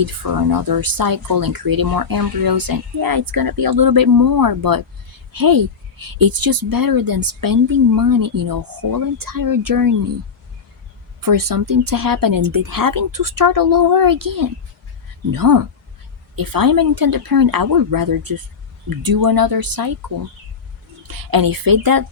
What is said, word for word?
for another cycle and creating more embryos, and yeah, it's gonna be a little bit more, but hey, it's just better than spending money in a whole entire journey for something to happen and then having to start all over again. No, if I'm an intended parent, I would rather just do another cycle. And if it that